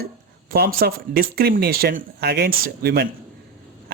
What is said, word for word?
forms of discrimination against women.